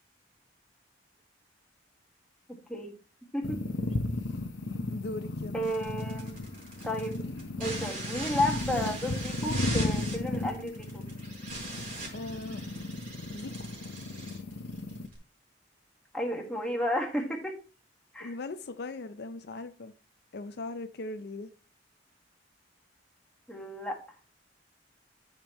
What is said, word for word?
Ok. دورك يلا. آه طيب ايه طيب مين اللي لعب دور زيكو في فيلم من اجل زيكو؟ آه، زيكو. ايوه اسمه ايه بقى؟ الولد الصغير ده مش عارفة، ابو شعر كيرلي ده. لا.